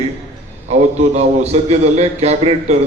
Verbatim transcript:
ಅವತ್ತು ನಾವು ಸದ್ಯದಲ್ಲೇ ಕ್ಯಾಬಿನೆಟ್